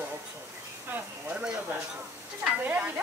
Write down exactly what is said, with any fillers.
Ủa nó mới vô bụng.